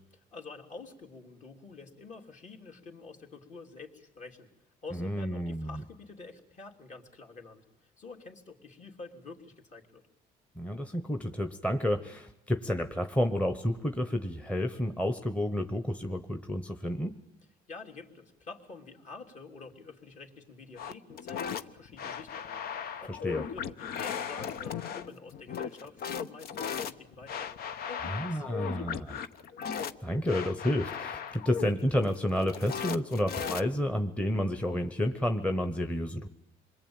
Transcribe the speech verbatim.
Also eine ausgewogene Doku lässt immer verschiedene Stimmen aus der Kultur selbst sprechen. Außerdem werden auch die Hm. Fachgebiete der Experten ganz klar genannt. So erkennst du, ob die Vielfalt wirklich gezeigt wird. Ja, das sind gute Tipps, danke. Gibt es denn 'ne Plattform oder auch Suchbegriffe, die helfen, ausgewogene Dokus über Kulturen zu finden? Ja, die gibt es. Plattformen wie Arte oder auch die öffentlich-rechtlichen Mediatheken zeigen oft verschiedene Sichtweisen. Auch Verstehe. Suchbegriffe wie Netzwerk oder Stimmen aus der Gesellschaft führen meist zu richtigen Beiträgen. Auch das ist immer super. Ah, danke, das hilft. Gibt es denn internationale Festivals oder Preise, an denen man sich orientieren kann, wenn man seriöse